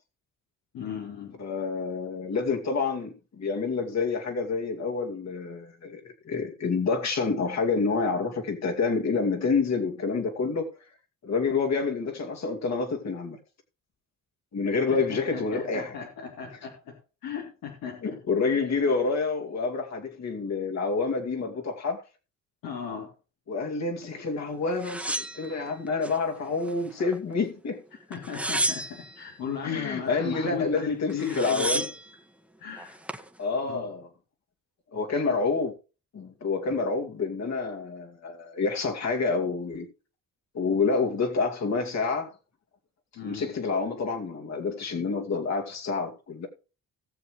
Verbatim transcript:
مم. فلازم طبعا بيعمل لك زي حاجه زي الاول اندكشن او حاجه ان هو يعرفك انت هتعمل ايه لما تنزل والكلام ده كله. الراجل هو بيعمل اندكشن اصلا قمت انا ناطط من على المركب من غير لايف جاكيت ومن غير اي حاجه. والراجل جري ورايا وقام راح حادف لي العوامه دي مربوطه بحبل اه وقال لي امسك في العوامه. قلت له يا عم انا بعرف اعوم سيبني. قول له يا عم قال لي لا لازم تمسك في العوامه. اه هو كان مرعوب هو كان مرعوب ان انا يحصل حاجه او ولا. وفضلت قاعد في الميه ساعه مسكت في العوامه طبعا ما قدرتش ان انا افضل قاعد في الساعه كلها.